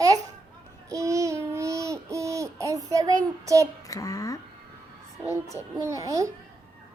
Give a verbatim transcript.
S E V E S เซเว่น เจ็ดครับเซเว่น เจ็ดมีไหน